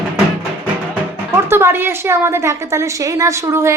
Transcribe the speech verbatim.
পড়তো বাড়ি এসে আমাদের ঢাকে তালে সেই নাচ শুরু হয়ে